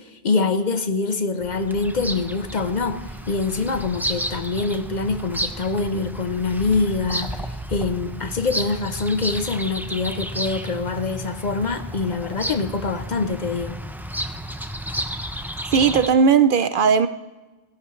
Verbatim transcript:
y ahí decidir si realmente me gusta o no. Y encima como que también el plan es como que está bueno ir con una amiga, eh, así que tenés razón que esa es una actividad que puedo probar de esa forma y la verdad que me copa bastante, te digo. Sí, totalmente. Además